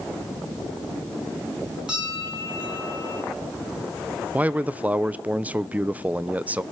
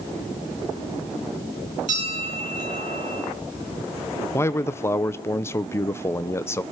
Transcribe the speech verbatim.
Why were the flowers born so beautiful and yet so